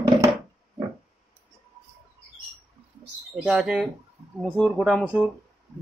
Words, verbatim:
এটা আছে মুসুর, গোটা মুসুর